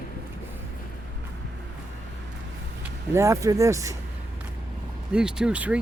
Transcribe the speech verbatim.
And after this, these two streets